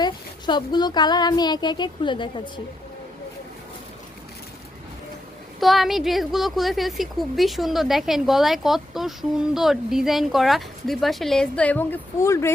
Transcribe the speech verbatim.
সবগুলো কালার আমি একে একে খুলে দেখাচ্ছি। তো আমি ড্রেসগুলো খুলে ফেলছি, খুবই সুন্দর, দেখেন গলায় কত সুন্দর ডিজাইন করা, দুই পাশে লেস দাও এবং কি ফুল ড্রেস